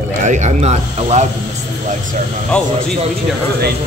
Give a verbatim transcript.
Right, I'm not allowed to miss the flag ceremony. Oh, well, geez, we need to hurry.